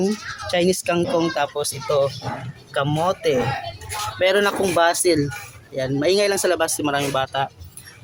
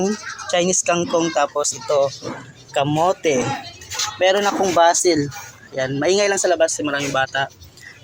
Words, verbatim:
Chinese kangkong, tapos ito kamote. Meron akong basil. Yan, maingay lang sa labas kasi maraming bata.